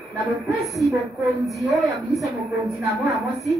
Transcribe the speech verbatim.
na bapesi bokonzi oyo abisa mokonzi na mwana mwasi